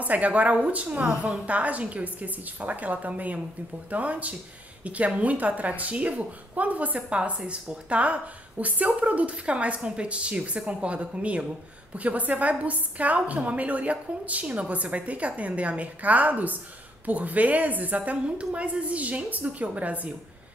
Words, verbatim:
consegue. Agora, a última vantagem que eu esqueci de falar, que ela também é muito importante e que é muito atrativo, quando você passa a exportar, o seu produto fica mais competitivo. Você concorda comigo? Porque você vai buscar o que é uma melhoria contínua. Você vai ter que atender a mercados, por vezes, até muito mais exigentes do que o Brasil.